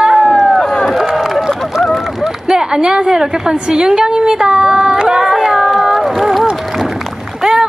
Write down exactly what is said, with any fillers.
네, 안녕하세요. 로켓펀치 윤경입니다. 안녕하세요.